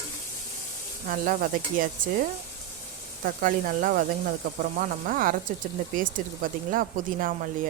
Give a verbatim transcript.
நல்லா வதக்கியாச்சு. தக்காளி நல்லா வதங்கினதுக்கப்புறமா நம்ம அரைச்சி வச்சுருந்த பேஸ்ட் இருக்குது பார்த்திங்களா, புதினா மல்லி